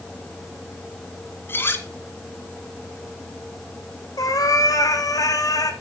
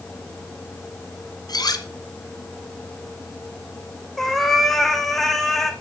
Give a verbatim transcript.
(no speech)